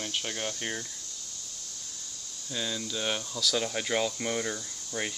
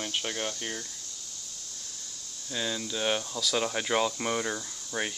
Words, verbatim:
inch I got here, and uh, I'll set a hydraulic motor right